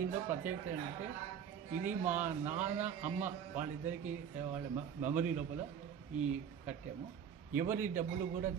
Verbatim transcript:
దీనిలో ప్రత్యేకత ఏంటంటే ఇది మా నాన్న అమ్మ వాళ్ళిద్దరికీ వాళ్ళ మెమరీ లోపల ఈ కట్టాము. ఎవరి డబ్బులు కూడా